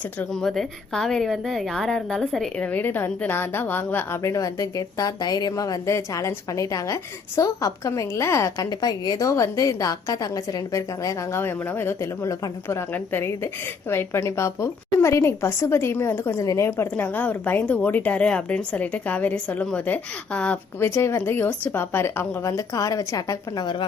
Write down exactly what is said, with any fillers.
இருக்கும்போது காவேரி வந்து யாராக இருந்தாலும் சரி இந்த வீடு வந்து நான் தான் வாங்குவேன் அப்படின்னு வந்து கெத்தாக தைரியமாக வந்து சேலஞ்ச் பண்ணிட்டாங்க. ஸோ அப்கமிங்கில் கண்டிப்பாக ஏதோ வந்து இந்த அக்கா தங்கச்சி ரெண்டு பேர் இருக்காங்க, கங்காவும் யமுனாவும் ஏதோ தெலுங்குல பண்ண போகிறாங்கன்னு தெரியுது. வெயிட் பண்ணி பார்ப்போம். அதே மாதிரி இன்னைக்கு பசுபதியுமே வந்து கொஞ்சம் நினைவுபடுத்தினாங்க. அவர் பயந்து ஓடிட்டாரு அப்படின்னு சொல்லிட்டு காவேரி சொல்லும் போது விஜய் வந்து யோசிச்சு பார்ப்பாரு. அவங்க வந்து காரை வச்சு அட்டாக் பண்ண வருவாங்க.